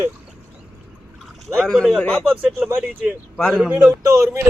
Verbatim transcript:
Like பண்ணுங்க. Pop up செட்ல மாட்டிச்சு. ஒரு மீனை விட்டா ஒரு மீன்